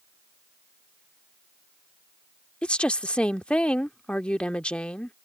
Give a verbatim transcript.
It's just the same thing, argued Emma Jane.